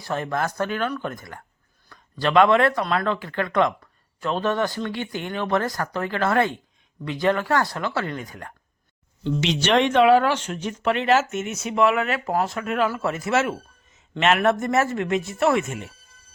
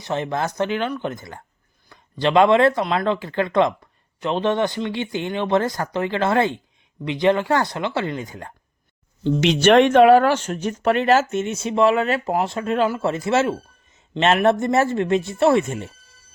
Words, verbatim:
ଶହେ ବାସ୍ତରୀ ରନ୍ କରିଥିଲା। ଜବାବରେ ତମାଣ୍ଡୋ କ୍ରିକେଟ କ୍ଲବ ଚଉଦ ଦଶମିକ ତିନି ଓଭରରେ ସାତ ୱିକେଟ୍ ହରାଇ ବିଜୟ ଲକ୍ଷ୍ୟ ହାସଲ କରିନେଇଥିଲା। ବିଜୟୀ ଦଳର ସୁଜିତ ପରିଡ଼ା ତିରିଶ ବଲରେ ପଞ୍ଚଷଠି ରନ୍ କରିଥିବାରୁ ମ୍ୟାନ୍ ଅଫ୍ ଦି ମ୍ୟାଚ୍ ବିବେଚିତ ହୋଇଥିଲେ।